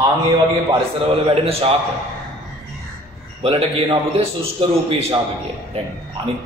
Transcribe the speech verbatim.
ආන් ඒ වගේ පරිසරවල වැඩෙන ශාක වලට කියනවා පුතේ සුෂ්ක රූපී ශාක කියලා. දැන් අනිත්